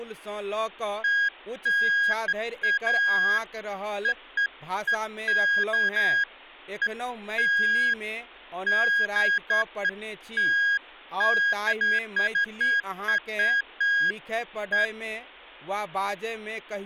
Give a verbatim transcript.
सँ लऽ कऽ उच्च शिक्षा धरि एकर अहाँक रहल भाषामे रखलहुँ हेँ, एखनहुँ मैथिलीमे ऑनर्स राखि कऽ पढ़ने छी आओर ताहिमे मैथिली अहाँकेँ लिखय पढ़यमे वा बाजयमे कहिओ